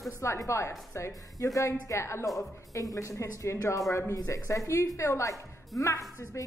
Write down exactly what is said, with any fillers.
are slightly biased, so you're going to get a lot of English and history and drama and music. So if you feel like maths is being